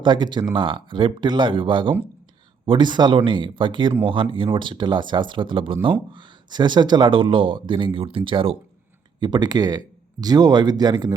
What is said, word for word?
కోల్కతాకి చెందిన రెప్టిల్లా విభాగం, ఒడిశాలోని ఫకీర్ మోహన్ యూనివర్సిటీల శాస్త్రవేత్తల బృందం శేషాచల అడవుల్లో దీనిని గుర్తించారు. ఇప్పటికే జీవ వైవిధ్యానికి